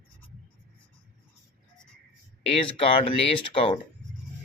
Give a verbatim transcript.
is called least count.